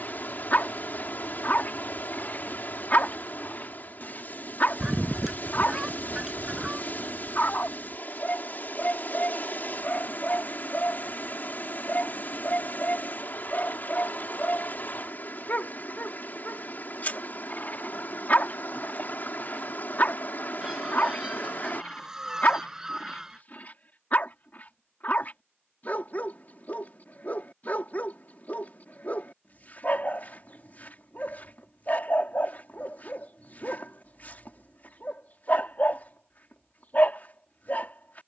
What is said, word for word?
(no speech)